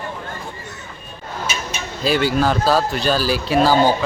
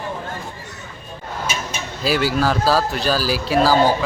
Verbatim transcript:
हे विघ्नहर्ता, तुझ्या लेकींना मोकळ्या